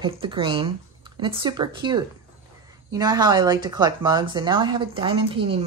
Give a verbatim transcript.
picked the green, and it's super cute. You know how I like to collect mugs, and now I have a diamond painting